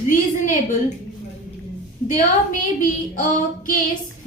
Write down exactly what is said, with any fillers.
reasonable. There may be a case